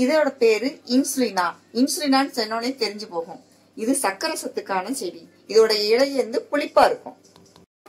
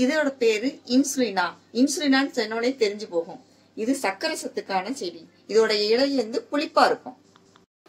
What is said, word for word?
இதோட பேரு இன்சுலினா. இன்சுலினான்னு சொன்னோடனே தெரிஞ்சு போகும். இது சக்கரை சத்துக்கான செடி. இதோட இலை வந்து புளிப்பா இருக்கும்.